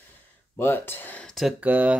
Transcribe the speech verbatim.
But took uh